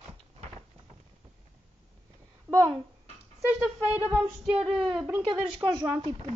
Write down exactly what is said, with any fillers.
Bom, sexta-feira vamos ter uh, brincadeiras com o João, tipo